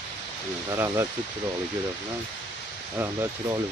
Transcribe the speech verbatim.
Daraxtlar ko'p chiroyli ko'ryapman. Daraxtlar chiroyli